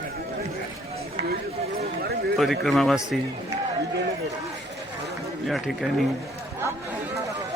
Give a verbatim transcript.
परिक्रमावासी या ठिकाणी